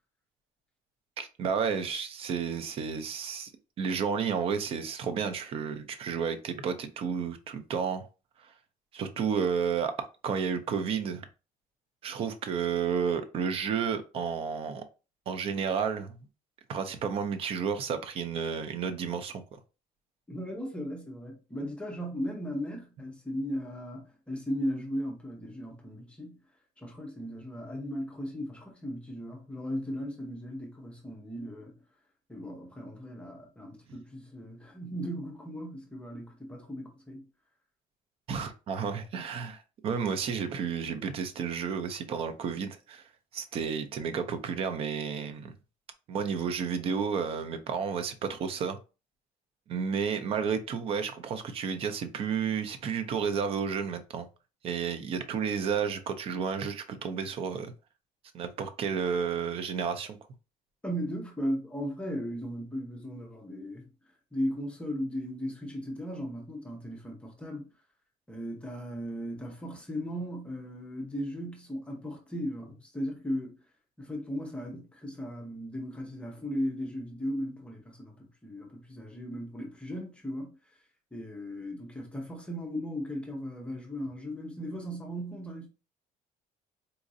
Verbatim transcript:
Bah ouais, je- c'est, c'est, c'est- les jeux en ligne, en vrai, c'est c'est trop bien. Tu peux, tu peux jouer avec tes potes et tout, tout le temps. Surtout euh, quand il y a eu le Covid, je trouve que le jeu en, en général, principalement le multijoueur, ça a pris une, une autre dimension, quoi. Non, mais non, c'est vrai, c'est vrai. Bah, dis-toi, genre, même ma mère, elle s'est mise à... elle s'est mise à jouer un peu à des jeux un peu multi. Genre, je crois qu'elle s'est mise à jouer à Animal Crossing. Enfin, je crois que c'est multijoueur. Genre, elle était là, elle s'amusait, elle décorait son île. euh, Et bon, après, en vrai, elle a, elle a un petit peu plus euh, de goût que moi, parce que voilà, elle écoutait pas trop mes conseils. Ah ouais. Ouais, moi aussi, j'ai pu, j'ai pu tester le jeu aussi pendant le Covid. C'était, il était méga populaire, mais moi, niveau jeux vidéo, euh, mes parents, ouais, c'est pas trop ça. Mais malgré tout, ouais, je comprends ce que tu veux dire. C'est plus, c'est plus du tout réservé aux jeunes maintenant. Et il y a tous les âges. Quand tu joues à un jeu, tu peux tomber sur, euh, sur n'importe quelle euh, génération, quoi. Ah, mais deux, bah, en vrai, euh, ils ont même pas eu besoin d'avoir des, des consoles ou des, ou des Switch, et cetera. Genre, maintenant, tu as un téléphone portable. Euh, t'as, euh, t'as forcément euh, des jeux qui sont apportés. Genre. C'est-à-dire que, en fait, pour moi, ça a, cré- ça a démocratisé à fond les, les jeux vidéo, même pour les personnes un peu plus, un peu plus âgées ou même pour les plus jeunes, tu vois. Et euh, donc, tu as forcément un moment où quelqu'un va, va jouer à un jeu, même si des fois, sans s'en rendre compte, hein.